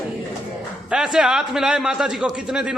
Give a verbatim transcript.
ऐसे हाथ मिलाए माता जी को कितने दिन